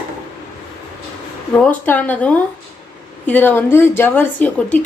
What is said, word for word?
roast ஆனதும் இதில் வந்து ஜவ்வரிசியை கொட்டி